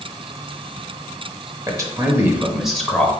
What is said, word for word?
Right, I leave uh, Missus Croft